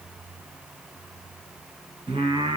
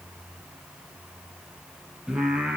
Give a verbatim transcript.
Hmm.